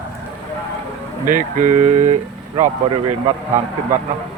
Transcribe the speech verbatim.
นี่คือรอบบริเวณวัดทางขึ้นวัดเนาะ